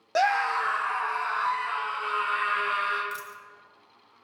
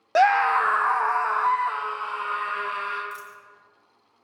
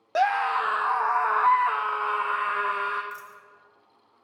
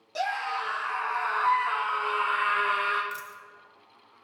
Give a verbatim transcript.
(no speech)